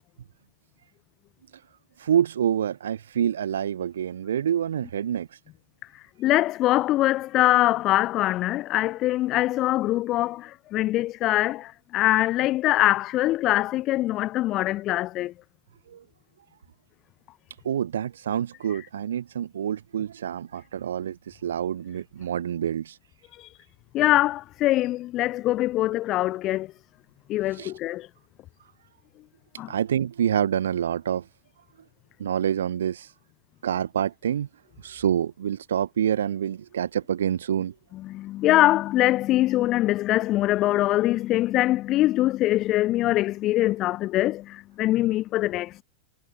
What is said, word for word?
Food's over. I feel alive again. Where do you want to head next? Let's walk towards the far corner. I think I saw a group of vintage car and like the actual classic and not the modern classic. Oh, that sounds good. I need some old school charm after all is this loud mi- modern builds. Yeah, same. Let's go before the crowd gets even thicker. I think we have done a lot of knowledge on this car part thing. So we'll stop here and we'll catch up again soon. Yeah, let's see soon and discuss more about all these things. And please do say, share me your experience after this when we meet for the next.